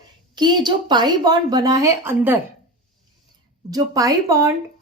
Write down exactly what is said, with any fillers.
कि जो pi bond बना है अंदर, जो पाई बॉन्ड